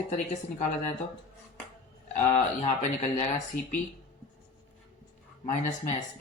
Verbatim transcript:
इस तरीके से निकाला जाए तो यहाँ पे निकल जाएगा सी पी माइनस में एस